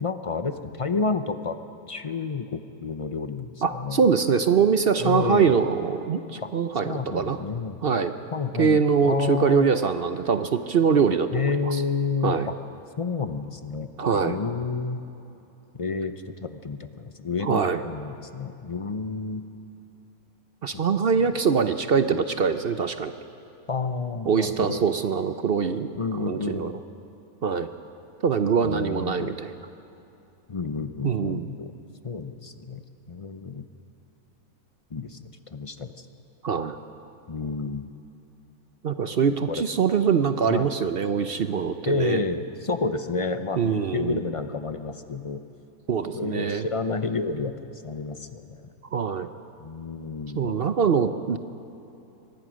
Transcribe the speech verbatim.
なんかあれですか、台湾とか中国の料理なんですかあ、ね。そうですね。そのお店は上海の、えんー、あ、上海だったかな。そうなんですね。はい。はいはい系はい。の中華料理屋さんなんで、多分そっちの料理だあ、と思います。えー、はい。あ、そうなんですね。うーはい。ん。えー、ちょっと食べてみたくなります。上野のはい。方ですね。うーん。上海焼きそばに近いって言えば近いですね。確かに。ああ、オイスターソースのあの黒いうんうん感じの。うん。はい。ただ具は何もないみたいな。うんうんうんうんうん。うん。そうですね。うん、いいですね。ちょっと試したいですね。はい。うん。なんかそういう土地これ、それぞれなんかありはい。ますよね。美味しいものってね。ええ、そうですね。まあ、う B 級グルメん。なんかもありますけど、そうですそういう知ね。らない料理はたくさんありますよね。はい。うん。その長野